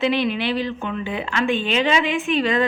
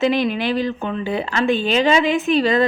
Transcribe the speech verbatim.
நினைவில் கொண்டு அந்த ஏகாதேசி விரத